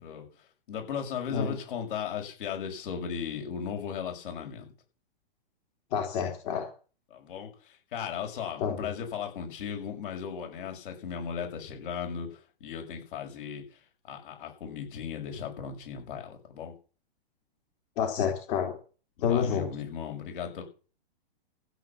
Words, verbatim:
Oh. Da próxima vez eu vou te É, contar as piadas sobre o novo relacionamento. tá certo, cara. Tá bom? Cara, olha só, um Tá. prazer falar contigo, mas eu vou nessa que minha mulher tá chegando e eu tenho que fazer a, a, a comidinha, deixar prontinha pra ela, tá bom? Tá certo, cara. Tamo Valeu, meu junto. irmão. Obrigado.